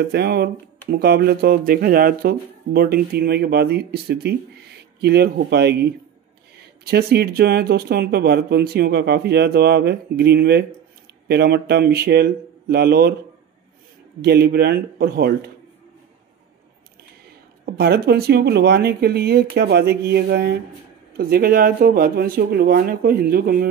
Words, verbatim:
रहते हैं और मुकाबले तो देखा जाए तो वोटिंग तीन मई के बाद ही स्थिति क्लियर हो पाएगी। छह सीट जो हैं दोस्तों उन पर भारतवंशियों का काफ़ी ज़्यादा दबाव है। ग्रीनवे, पेरामट्टा, मिशेल, लालौर, गेलीब्रांड और हॉल्ट। भारतवंशियों को लुभाने के लिए क्या वादे किए गए हैं, तो देखा जाए तो भारतवंशियों को लुभाने को हिंदू कम्युनिटी